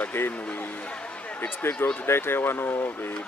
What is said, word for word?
Again, we expect out data wano